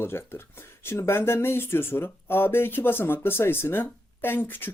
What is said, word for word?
olacaktır. Şimdi benden ne istiyor soru? A B iki basamaklı sayısını en küçük